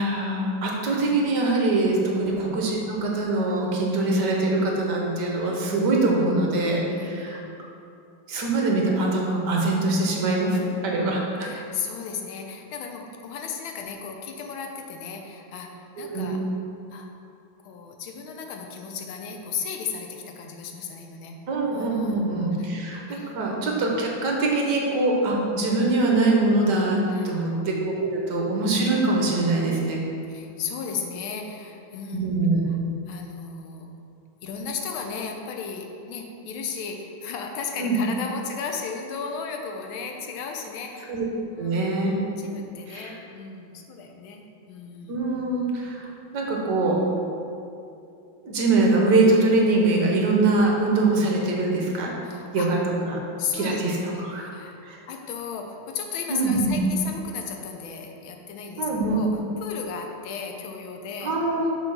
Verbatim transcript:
圧倒的にやはり、特に黒人の方の筋トレされてる方なんていうのはすごいと思うので。そばで見て頭が唖然としてしまいます、あれは。そうですね。なんか、もう、お話なんかね、こう聞いてもらっててね、あ、なんか、うん。あ、こう自分の中の気持ちがね、こう整理されてきた感じがしましたね、今ね。うんううん。んうんうん。なんかちょっと客観的にこう、あ、自分にはないものだと思ってこう見ると面白いかもしれないですね。そうですね。ううん。ん。あの、いろんな人がね、やっぱりね、いるし、まあ、確かにうん。体も違うし、運動能力もね、違うしね。そうですうん、ね。ジムってね、うん、そうだよね。うーん。うーん、なんかこうジムのウェイトトレーニング以外、いろんな運動もされてるんですか？ヨあ、ガとか、ピラティスとか。そうですね。あと、ま、ちょっと今さ最近寒くなっちゃったんで、やってないんですけど、うんうん。プールがあって、共用で。はあ。